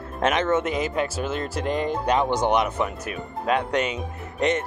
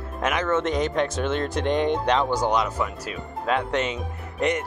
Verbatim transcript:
And I rode the Apex earlier today. That was a lot of fun too. That thing, it